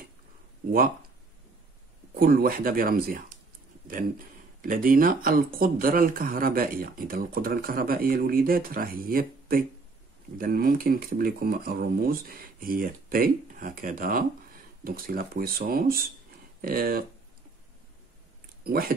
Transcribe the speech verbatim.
وكل وحدة برمزها. إذن لدينا القدرة الكهربائية. إذن القدرة الكهربائية الوليدات راه هي بي. إذن ممكن نكتب لكم الرموز، هي بي هكذا. دونك سي لا بويسونس. أه واحد